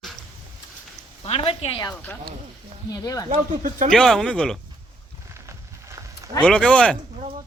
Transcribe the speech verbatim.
પાણવટ ક્યાં આવો કા અહીંયા રેવા લાવ તું ચાલો કેવો હે મમ્મી બોલો બોલો કેવો હે